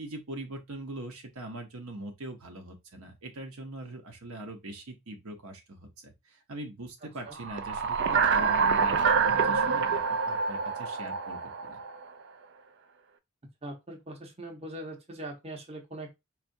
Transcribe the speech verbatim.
এই যে পরিবর্তনগুলো সেটা আমার জন্য মোটেও ভালো হচ্ছে না। এটার জন্য আর আসলে আরো বেশি তীব্র কষ্ট হচ্ছে। আমি বুঝতে আচ্ছা। পারছি না যে আসলে কি করা যায় এবং যে আসলে ব্যাপারটা আপনার কাছে শেয়ার করব কিনা? আচ্ছা, আপনার কথা শুনে বোঝা যাচ্ছে যে আপনি আসলে কোন এক